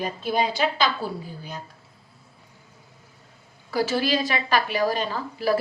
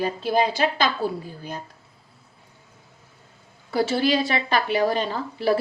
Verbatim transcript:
किंवा ह्याच्यात टाकून घेऊयात. कचोरी ह्याच्यात टाकल्यावर आहे ना लगेच